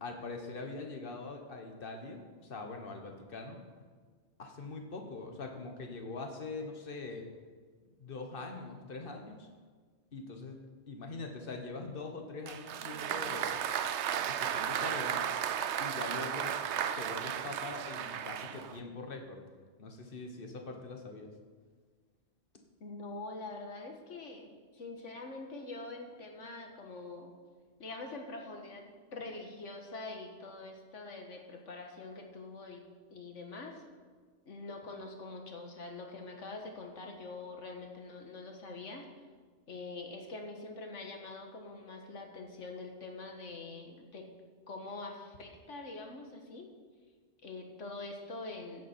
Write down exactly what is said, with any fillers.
al parecer había llegado a, a Italia, o sea, bueno, al Vaticano, hace muy poco, o sea, como que llegó hace, no sé, dos años, tres años. Y entonces, imagínate, o sea, llevas dos o tres años y ya luego te lo pasar en casi que tiempo récord. No sé si, si esa parte la sabías. No, la verdad es que sinceramente yo en tema como, digamos en profundidad religiosa y todo esto de, de preparación que tuvo y, y demás, no conozco mucho. O sea, lo que me acabas de contar yo realmente no, no lo sabía. Eh, es que a mí siempre me ha llamado como más la atención el tema de, de cómo afecta, digamos así, eh, todo esto en